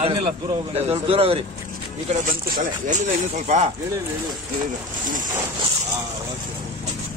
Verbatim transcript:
ಸ್ವಲ್ಪ ದೂರ ಹೋಗ್ರಿ ಈ ಕಡೆ ಬಂತು ತಲೆ ಎಲ್ಲಿದೆ ಇನ್ನು ಸ್ವಲ್ಪ